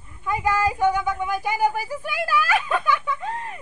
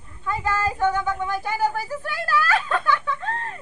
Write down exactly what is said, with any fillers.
Hi guys! Welcome back to my channel, Princess Reyna!